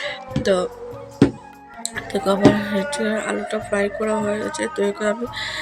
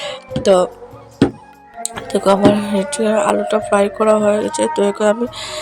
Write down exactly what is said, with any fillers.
তো দেখো আমার আলুটা ফ্রাই করা হয়ে গেছে। তো এখন আমি